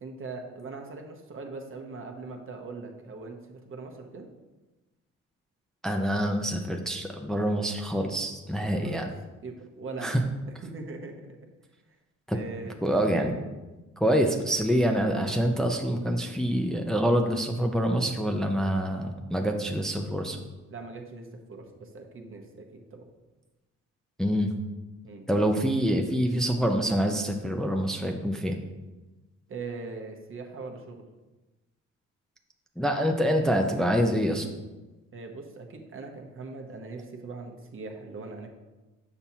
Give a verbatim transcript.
انت طب انا هسألك نفس السؤال، بس قبل ما قبل ما ابدا اقول لك، هو انت سافرت بره مصر كده؟ انا ما سافرتش بره مصر خالص نهائي يعني. خالص، يبقى ولا انا. طب آه، كو- يعني كويس، بس ليه يعني؟ عشان انت اصلا ما كانش في غرض للسفر بره مصر، ولا ما ما جاتش لسه فرصة؟ لا ما جاتش لسه فرص، بس اكيد نفسي، اكيد طبعا. امم مم. طب لو في في في سفر مثلا عايز تسافر بره مصر، هيكون فين؟ آه، سياحة ولا شغل؟ لا، انت انت هتبقى عايز ايه اصلا؟ آه، بص اكيد انا كمحمد انا نفسي طبعا سياحة، اللي هو انا